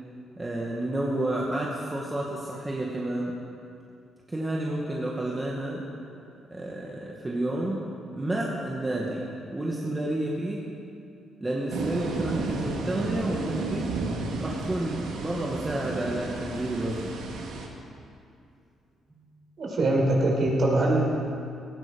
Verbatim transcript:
ننوع عاد الصوصات الصحية كمان. كل هذه ممكن لو أخذناها في اليوم مع النادي والاستمرارية فيه، لأن الاستمرارية كمان التغذية وممكن راح تكون مرة مساعدة على تنزيل الوزن. فهمتك أكيد. طبعا